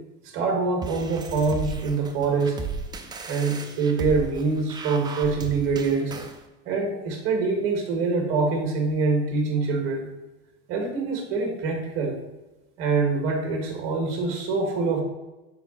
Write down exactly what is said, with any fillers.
Start work on the farms in the forest and prepare meals from fresh ingredients and spend evenings together talking, singing, and teaching children. Everything is very practical and but it's also so full of